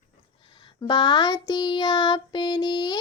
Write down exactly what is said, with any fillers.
बाती अपनी